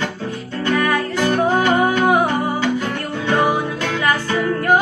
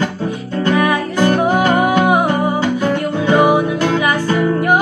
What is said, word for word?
inayos ko yung low ng classroom nyo.